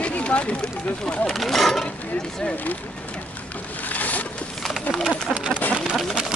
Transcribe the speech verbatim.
This one.